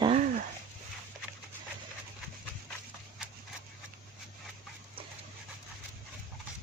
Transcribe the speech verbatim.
จ้า